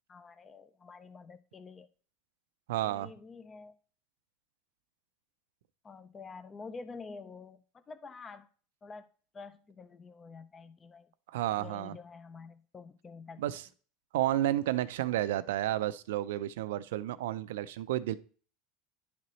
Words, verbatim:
हमारे हमारी मदद के लिए। तो ये हाँ। भी है। और तो यार मुझे तो नहीं है वो, मतलब हाँ, थोड़ा ट्रस्ट जल्दी हो जाता है कि भाई हाँ यही जो हाँ। है हमारे शुभ चिंतक बस है। ऑनलाइन कनेक्शन रह जाता है यार, बस लोगों के बीच में, वर्चुअल में ऑनलाइन कनेक्शन कोई दिल